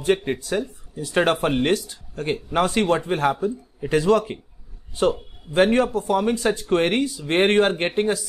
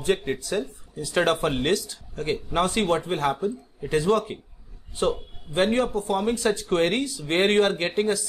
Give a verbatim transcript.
object itself instead of a list. Okay, now see what will happen. It is working. So when you are performing such queries where you are getting a